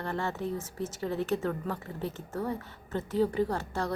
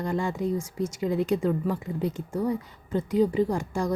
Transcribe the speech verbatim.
ಆಗಲ್ಲ. ಆದರೆ ಇವು ಸ್ಪೀಚ್ ಕೇಳೋದಕ್ಕೆ ದೊಡ್ಡ ಮಕ್ಳು ಇರಬೇಕಿತ್ತು. ಪ್ರತಿಯೊಬ್ಬರಿಗೂ ಅರ್ಥ ಆಗೋ